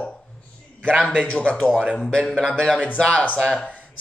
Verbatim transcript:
gran bel giocatore, un bel, una bella mezzala, sa